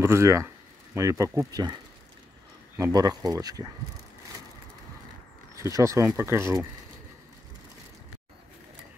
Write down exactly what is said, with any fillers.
Друзья, мои покупки на барахолочке. Сейчас я вам покажу.